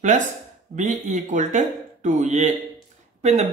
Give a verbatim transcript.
plus b equal to two a. இப்போ இந்த